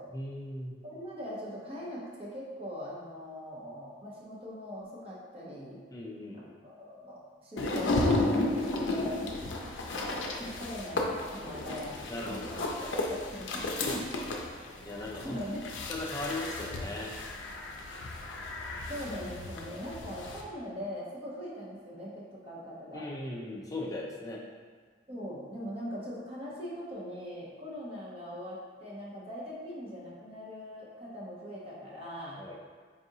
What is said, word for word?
ええこれまではちょっと買えなくて結構、あのまあ、仕事も遅かったり、えあえの出張が多かったので、買えないので、なるほど。そうそう。いや、なんかその持ち方変わりますよね。そうなんですよね。なんかコロナですごい増えたんですよね、ペット飼う方うんうが。んうん、そうみたいですね。そう、でもなんかちょっと悲しいことにコロナが終わってなんか在宅勤務じゃなくなる方も増えたから、はい。